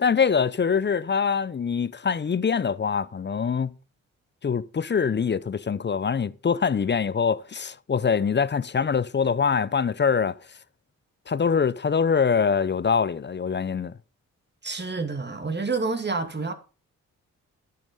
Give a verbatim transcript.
但这个确实是他，你看一遍的话，可能就是不是理解特别深刻。完了，你多看几遍以后，哇塞，你再看前面的说的话呀、办的事儿啊，他都是他都是有道理的，有原因的。是的，我觉得这个东西啊，主要